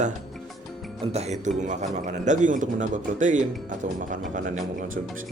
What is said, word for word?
entah itu memakan makanan daging untuk menambah protein atau makan makanan yang mengkonsumsi